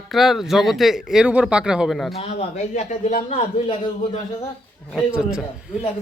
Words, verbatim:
পাকড়ার জগতে এর উপর পাকড়া হবে না। না বাবা, এই যে একটা দিলাম না দুই লাখের উপর দশ হাজার, আচ্ছা আচ্ছা।